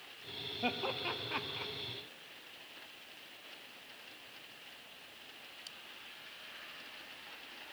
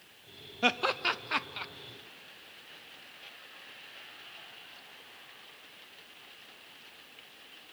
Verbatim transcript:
(no speech)